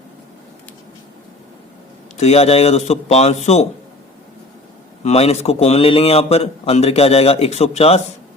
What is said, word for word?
तो ये आ जाएगा दोस्तों पाँच सौ, माइनस को कॉमन ले लेंगे, यहाँ पर अंदर क्या आ जाएगा एक सौ पचास